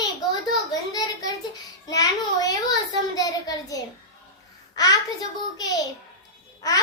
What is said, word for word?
ગોધો ગંદર કરજે, નાનો એવો સમદર કરજે. આંખ જબુકે